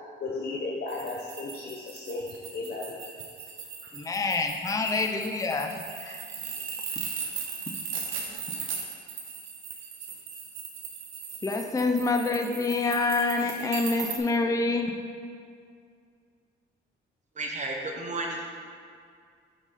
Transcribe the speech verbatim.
would lead and guide us in Jesus' name. Amen. Amen. Hallelujah. Blessings, Mother Dion and Miss Marie. Sweetheart, good morning.